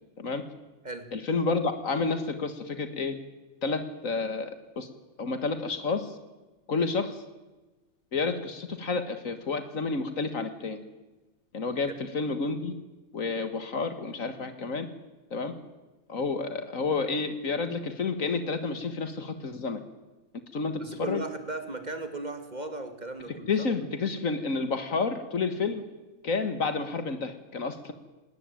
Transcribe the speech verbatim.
تمام. حلو. الفيلم برضه عامل نفس القصه، فكره ايه، ثلاث بص، هما ثلاث اشخاص، كل شخص بيعرض قصته في حلقه في, في وقت زمني مختلف عن التاني. يعني هو جايب في الفيلم جندي وبحار ومش عارف واحد كمان. تمام. هو هو ايه، بيعرض لك الفيلم كأن الثلاثه ماشيين في نفس الخط الزمني. انت طول ما انت بس كل بتتفرج واحد بقى في مكانه، وكل واحد في وضعه، والكلام ده كله، صح؟ بتكتشف بتكتشف ان إن البحار طول الفيلم كان بعد ما الحرب انتهت، كان اصلا